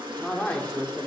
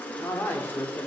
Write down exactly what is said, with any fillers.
All right, sister.